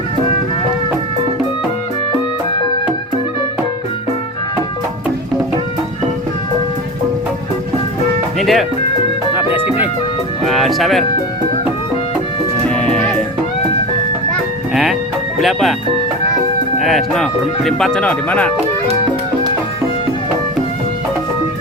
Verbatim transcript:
Hindi. Ah, plastic ni. Wah, sabar. Eh. Eh, beli apa? Eh, no, beli empat sana, di mana?